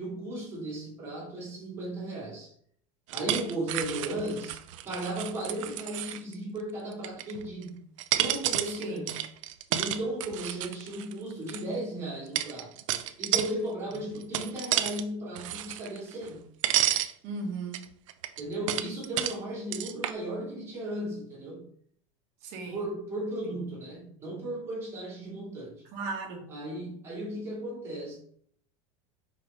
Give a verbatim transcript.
E o custo desse prato é cinquenta reais. Aí o povo de pagava quarenta reais de subsídio por cada prato vendido. Não comerciante. Então o comerciante tinha um custo de dez reais no prato. Então ele cobrava tipo trinta reais no prato que estaria sendo. Uhum. Entendeu? Isso deu uma margem de lucro maior do que ele tinha antes, entendeu? Sim. Por, por produto, né? Não por quantidade de montante. Claro. Aí, aí o que que acontece?